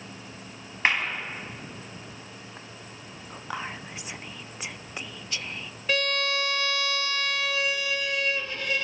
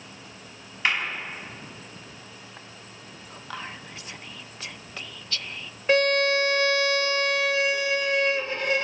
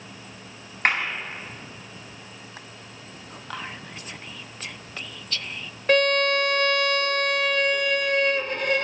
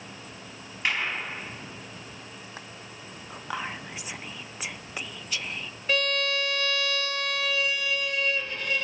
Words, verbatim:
are listening to D J